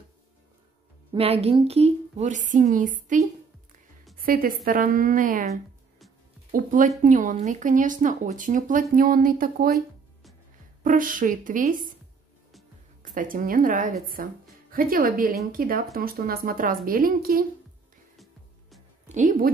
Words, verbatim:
мягенький, ворсинистый. С этой стороны уплотненный, конечно, очень уплотненный такой. Прошит весь. Кстати, мне нравится. Хотела беленький, да, потому что у нас матрас беленький. И будет